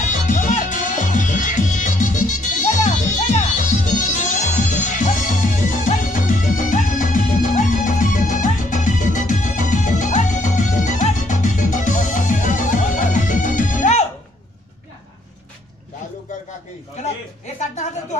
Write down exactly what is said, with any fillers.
एक काटना हाथ